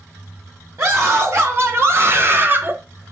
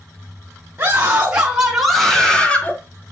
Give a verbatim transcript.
No, God!